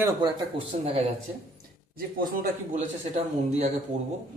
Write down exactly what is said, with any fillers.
এর উপর একটা কোশ্চেন দেখা যাচ্ছে, যে প্রশ্নটা কি বলেছে সেটা মন দিয়ে আগে পড়বো।